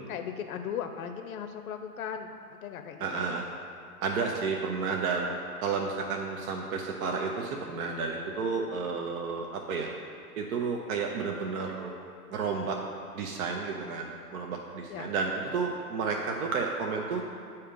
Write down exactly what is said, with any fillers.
Kayak bikin, "Aduh apalagi nih yang harus aku lakukan?" Ada nggak kayak gitu? Heeh. Ada sih, pernah dan kalau misalkan sampai separah itu sih pernah dan itu tuh, eee, apa ya, itu kayak bener-bener ngerombak desain gitu kan, merombak desain Ya. dan itu tuh mereka tuh kayak komen tuh